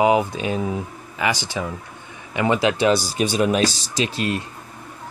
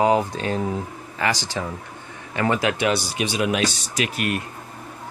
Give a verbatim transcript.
involved in acetone, and what that does is gives it a nice sticky